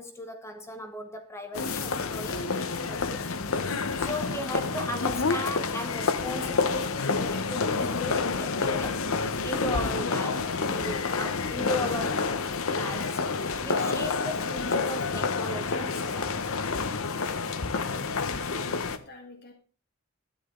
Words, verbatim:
to the concern about the privacy of stolen images. So we have to understand and responsibly into our into our lives. Which is the future of technology. Time we can